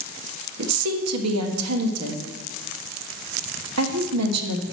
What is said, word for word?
It seemed to be attentive. At his mention of